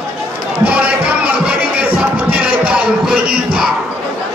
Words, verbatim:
Dole kan marfadi mai san fitire ta alkoyi ta.